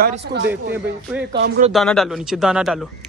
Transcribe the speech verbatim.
यार इसको देखते हैं भाई। तो एक काम करो, दाना डालो नीचे, दाना डालो।